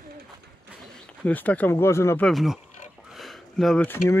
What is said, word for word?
Jest taka mgła, że na pewno nawet nie myślę.